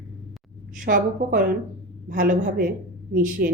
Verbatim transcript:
সব উপকরণ ভালোভাবে মিশিয়ে